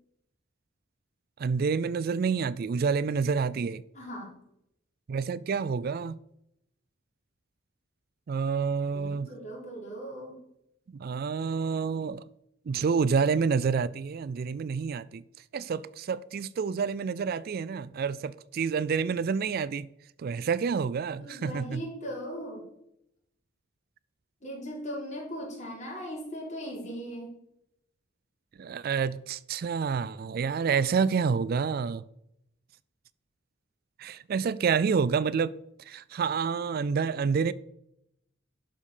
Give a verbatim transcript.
अंधेरे में नजर नहीं आती, उजाले में नजर आती है। हाँ। वैसा क्या होगा? अ, बोलो बोलो बोलो। अ, जो उजाले में नजर आती है अंधेरे में नहीं आती। ए, सब सब चीज तो उजाले में नजर आती है ना, और सब चीज अंधेरे में नजर नहीं आती। तो ऐसा क्या होगा? वही तो, ये जो तुमने पूछा ना इससे तो इजी है। अच्छा यार, ऐसा क्या होगा? ऐसा क्या ही होगा मतलब? हाँ, अंधा अंधेरे